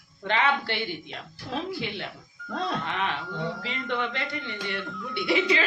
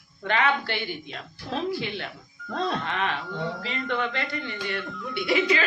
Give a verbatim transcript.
રાબ કરી હતી આમ ખેલામાં. હા હું બેન તો બેઠી ને બુડી ગઈ